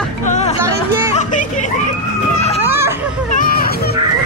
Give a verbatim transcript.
L'araignée.